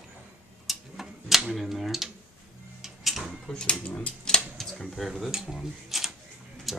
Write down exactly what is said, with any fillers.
went in there and push it again. Let's compare to this one.